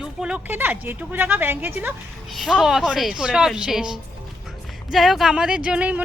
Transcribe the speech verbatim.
উপলক্ষে না যেটুকু টাকা ব্যাংকে ছিল সব খরচ করে ফেলবো। যাই হোক আমাদের জন্যই